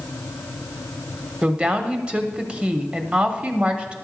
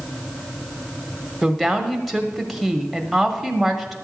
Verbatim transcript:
So down he took the key, and off he marched